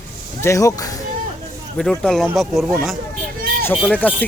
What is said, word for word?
যাই হোক, ভিডিওটা লম্বা করব না। সকলের কাছ থেকে